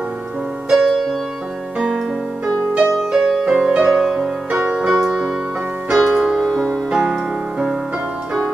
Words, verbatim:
(no speech)